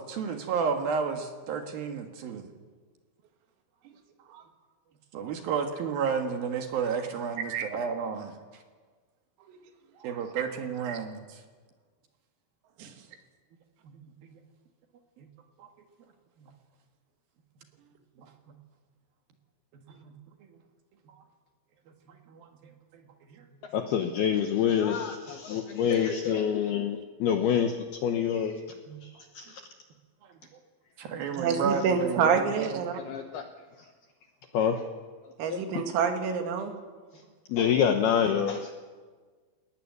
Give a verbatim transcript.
two to twelve. Now it's thirteen to two. So we scored two runs, and then they scored an extra run just to add on. Gave up thirteen runs. I took James Williams, Williams, and, no, Williams for twenty yards. Has he been targeted at all? Huh? Has he been targeted at all? Yeah, he got nine yards.